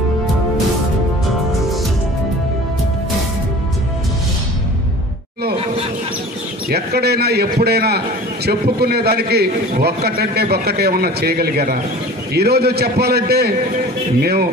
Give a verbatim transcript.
ఎక్కడైనా ఎప్పుడైనా చెప్పుకునే దానికి ఒక్కటంటే ఒక్కటే ఏమన్నా చేయగలిగారా? ఈరోజు చెప్పాలంటే మేము